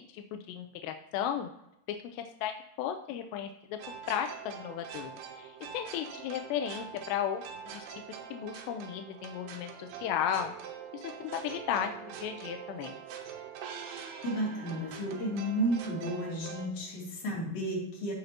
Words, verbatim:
tipo de integração fez com que a cidade fosse reconhecida por práticas inovadoras e serviços de referência para outros municípios que buscam unir desenvolvimento social e sustentabilidade no dia a dia também. Que bacana, Flor. É muito bom a gente saber que